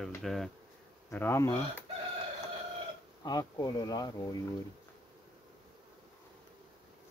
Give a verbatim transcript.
Der Rahmen a color la roiuri.